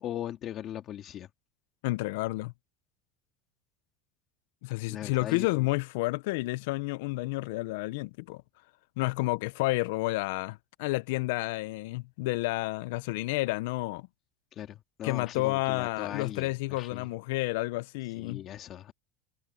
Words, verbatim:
o entregarlo a la policía. Entregarlo. O sea, si, La si lo verdad, que hizo es yo, muy fuerte y le hizo daño- un daño real a alguien, tipo, no es como que fue y robó la, a la tienda eh, de la gasolinera, ¿no? claro, Que no, así mató como que mató a a los alguien, tres hijos de una así, mujer, algo así. sí, eso.